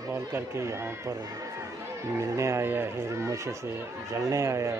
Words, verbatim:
Call करके यहाँ पर मिलने आया है, हिरमोशे से जलने आया।